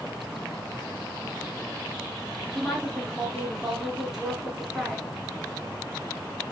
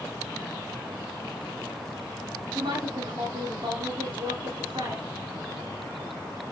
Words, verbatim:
He might have been hoping to only his work with the press.